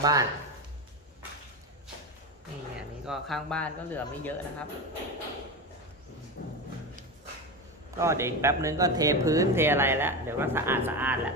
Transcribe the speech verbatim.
บ้านนี่อันนี้ก็ข้างบ้านก็เหลือไม่เยอะนะครับก็เดี๋ยวแป๊บนึงก็เทพื้นเทอะไรแล้วเดี๋ยวก็สะอาดสะอาดแหละ